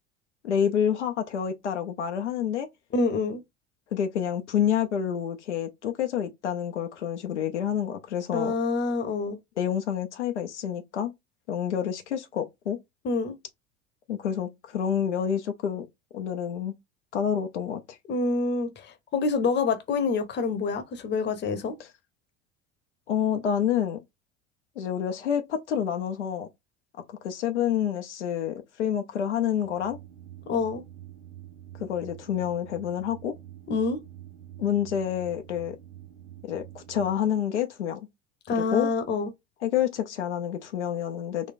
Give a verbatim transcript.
레이블화가 되어 있다라고 말을 하는데 음음. 그게 그냥 분야별로 이렇게 쪼개져 있다는 걸 그런 식으로 얘기를 하는 거야. 아 그래서 어. 내용상의 차이가 있으니까 연결을 시킬 수가 없고 음. 어 그래서 그런 면이 쪼끔 오늘은 까다로웠던 것 같아. 음. 거기서 너가 맡고 있는 역할은 뭐야? 그 조별 과제에서? 어 나는 이제 우리가 세 파트로 나눠서 아까 그 세븐 에스 프레임워크를 하는 거랑 어. 그걸 이제 두 명을 배분을 하고 음. 문제를 이제 구체화하는 게 두 명 그리고 아 어. 해결책 제안하는 게 두 명이었는데